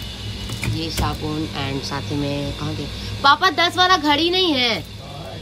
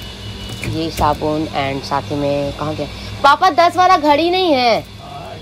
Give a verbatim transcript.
ये साबुन एंड साथ ही में कहाँ गया पापा, दस वाला घड़ी नहीं है।